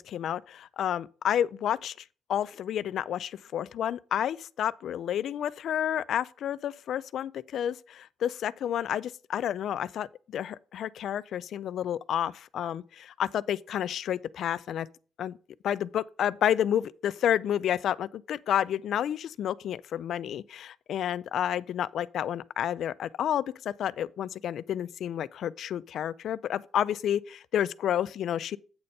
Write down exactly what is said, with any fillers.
came out, um, I watched all three, I did not watch the fourth one. I stopped relating with her after the first one because the second one, I just I don't know, I thought the her her character seemed a little off. Um, I thought they kinda strayed the path, and I th um, by the book uh, by the movie the third movie, I thought, like, "Good God, you're now you're just milking it for money," and I did not like that one either at all because I thought it once again, it didn't seem like her true character, but ob obviously, there's growth, you know, she